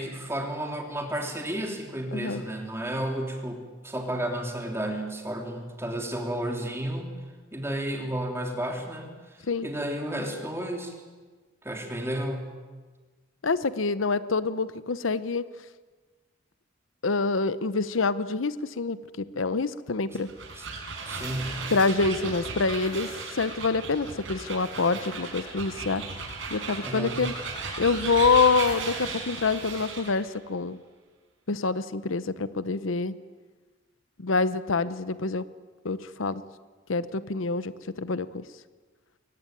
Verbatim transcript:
formam uma, uma parceria assim, com a empresa, né? Não é algo tipo só pagar mensalidade. Eles formam, às vezes tem um valorzinho, e daí o valor mais baixo, né? E Sim. daí o resto depois, que eu acho bem legal. É, só que não é todo mundo que consegue ah, investir em algo de risco, assim, né? Porque é um risco também para Sim. para a agência, mas para eles, certo, vale a pena, se eles tinham um aporte, alguma coisa para iniciar, e acaba que vale a pena. Eu vou daqui a pouco entrar então numa conversa com o pessoal dessa empresa para poder ver mais detalhes e depois eu, eu te falo, quero tua opinião, já que você já trabalhou com isso.